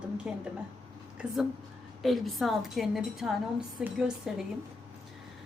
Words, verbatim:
yaptım kendime. Kızım elbise aldı kendine bir tane. Onu size göstereyim.